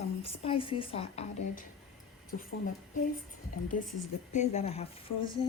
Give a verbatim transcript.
Some spices are added to form a paste, and this is the paste that I have frozen.